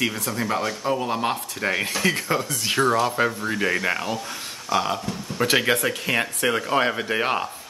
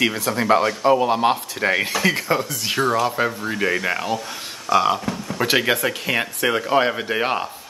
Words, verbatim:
even something about like, oh, well, I'm off today. He goes, you're off every day now. Uh, which I guess I can't say like, oh, I have a day off.